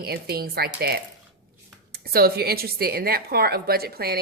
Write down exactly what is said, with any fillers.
and things like that. So if you're interested in that part of budget planning,